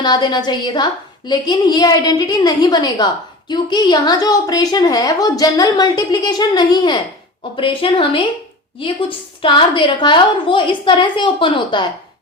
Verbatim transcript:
बना देना चाहिए था, लेकिन ये आइडेंटिटी नहीं बनेगा क्योंकि यहाँ जो ऑपरेशन है वो जनरल मल्टीप्लीकेशन नहीं है। ऑपरेशन हमें ये कुछ स्टार दे रखा है और वो इस तरह से ओपन होता है।